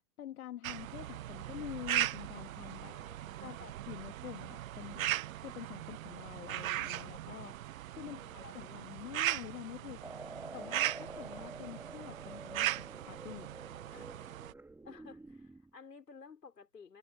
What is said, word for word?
เป็นการทำที่สังคมก็มีเป็นการทำถ้าแบบอยู่ในกลุ่มเป็นที่เป็นสังคมของเราอะไรอย่างเงี้ยแล้วก็ที่มันถือว่าเสียงดังมากหรือยังไม่ถูกแต่ว่าถ้าเกิดว่าเป็นช่วงแบบเป็นช่วงปาร์ตี้ อันนี้เป็นเรื่องปกติไหม